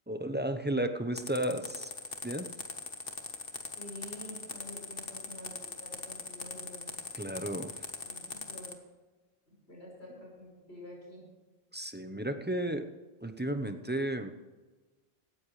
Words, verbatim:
Hola Ángela, ¿cómo estás? ¿Bien? Sí, hace tiempo que no nos vemos, Claro. gusto volver a estar contigo aquí. Sí, mira que últimamente